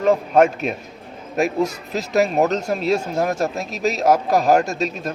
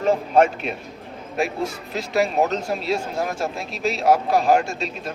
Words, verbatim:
Of heart care, right. उस fish tank model से हम ये समझाना चाहते हैं कि भाई आपका हार्ट है, दिल की